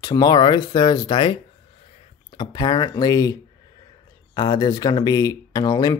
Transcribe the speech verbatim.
tomorrow, Thursday, apparently uh, there's going to be an Olympic